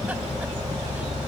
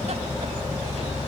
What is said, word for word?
(no speech)